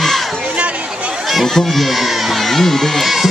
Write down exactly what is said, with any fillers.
我放出来的，没有这个。